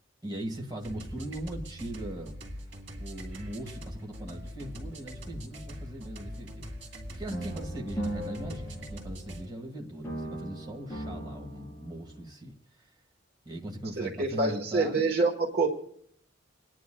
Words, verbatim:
E aí você faz a mostura em uma antiga, o moço passa por uma panela de fervura e a fervura vai fazer mesmo ele ferver. Porque assim, quem faz a cerveja, na verdade, não é a gente. Quem faz a cerveja é a levedura. Você vai fazer só o chá lá, o moço em si. E aí quando você... Ou seja, quem faz a cerveja é uma co...